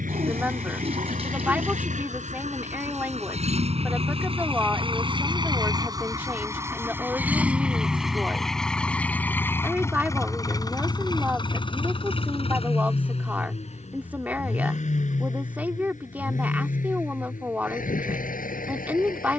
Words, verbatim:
Remember, for the Bible should be the same in every language, but a book of the law in which some of the words have been changed and the original meaning destroyed. Every Bible reader knows and loves the beautiful scene by the well of Sychar in Samaria, where the Savior began by asking a woman for water to drink, and ended by